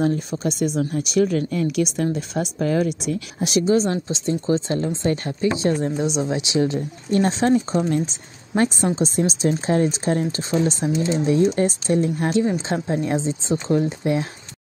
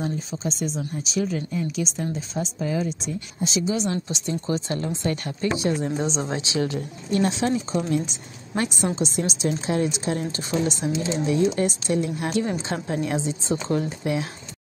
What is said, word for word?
only focuses on her children and gives them the first priority, as she goes on posting quotes alongside her pictures and those of her children. In a funny comment, Mike Sonko seems to encourage Karen to follow Samido in the U S, telling her, "Give him company," as it's so cold there.